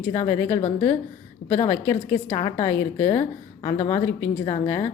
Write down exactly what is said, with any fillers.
பிஞ்சு தான், விதைகள் வந்து இப்போ தான் வைக்கிறதுக்கே ஸ்டார்ட் ஆகிருக்கு. அந்த மாதிரி பிஞ்சு தாங்க.